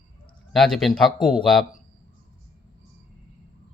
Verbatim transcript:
น่าจะเป็นพักกู่ครับ